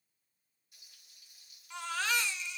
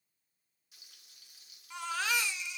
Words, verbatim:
(no speech)